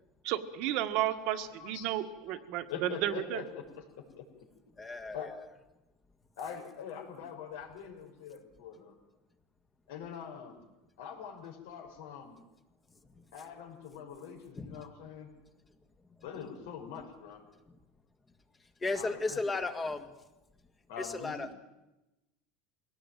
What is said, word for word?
So he done lost my. He know right, right, that there, right there. Yeah, yeah. I, hey, I forgot about that. I didn't even say that before though. And then um, I wanted to start from Adam to Revelation. You know what I'm saying? But it was so much, bro. Yeah, it's a it's a lot of um, it's a lot of.